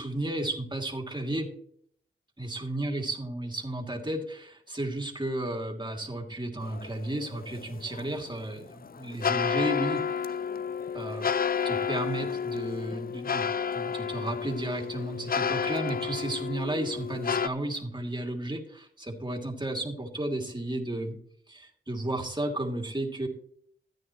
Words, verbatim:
souvenirs, ils sont pas sur le clavier. Les souvenirs, ils sont ils sont dans ta tête. C'est juste que, heu, bah, ça aurait pu être un clavier, ça aurait pu être une tirelire, ça aurait les objets, oui, heu, te permettent de de de de te rappeler directement de cette époque-là, mais tous ces souvenirs-là, ils sont pas disparus, ils sont pas liés à l'objet. Ça pourrait être intéressant pour toi d'essayer de de voir ça comme le fait que